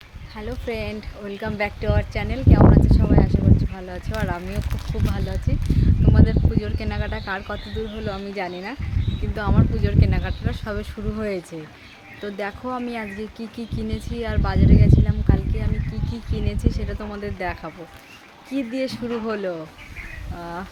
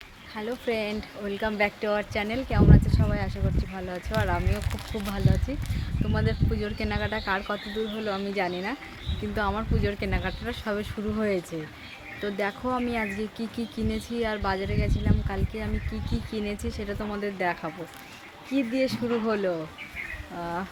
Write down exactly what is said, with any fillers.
Hello friend, welcome back to our channel. কেমন আছে সবাই? আশা করছি ভালো আছো, আর আমিও খুব খুব ভালো আছি। তোমাদের পুজোর কেনাকাটা কার কত দূর হলো আমি জানি না, কিন্তু আমার পুজোর কেনাকাটাটা সবে শুরু হয়েছে। তো দেখো আমি আজকে কি কি কিনেছি, আর বাজারে গেছিলাম কালকে, আমি কি কি কিনেছি সেটা তোমাদের দেখাবো। কি দিয়ে শুরু হলো?